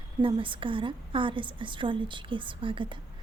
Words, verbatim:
ನಮಸ್ಕಾರ. R S ಅಸ್ಟ್ರಾಲಜಿಗೆ ಸ್ವಾಗತ.